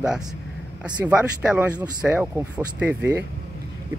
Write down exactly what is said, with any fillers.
Assim, vários telões no céu, como fosse T V. E